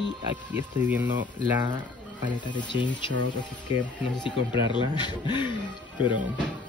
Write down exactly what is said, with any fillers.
Y aquí estoy viendo la paleta de James Charles, así que no sé si comprarla, pero